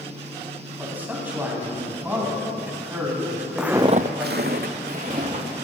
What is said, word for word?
But sometimes the following occurs.